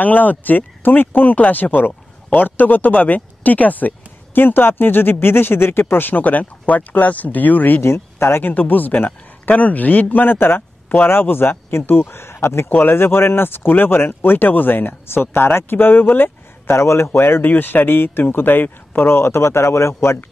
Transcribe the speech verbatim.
বাংলা হচ্ছে তুমি কোন ক্লাসে পড়ো, অর্থগতভাবে ঠিক আছে, কিন্তু আপনি যদি বিদেশিদেরকে প্রশ্ন করেন what class do you read in, তারা কিন্তু বুঝবে না, কারণ রিড মানে তারা পড়া বোঝা, কিন্তু আপনি কলেজে পড়েন না স্কুলে পড়েন ওইটা বোঝায় না। সো তারা কিভাবে বলে, তারা বলে হোয়ার ডু ইউ স্টাডি, তুমি কোথায় পড়ো, অথবা তারা বলে হোয়াট